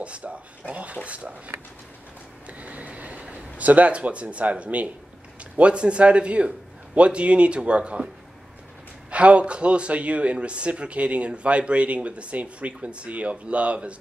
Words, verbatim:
stuff, awful stuff. So that's what's inside of me. What's inside of you? What do you need to work on? How close are you in reciprocating and vibrating with the same frequency of love as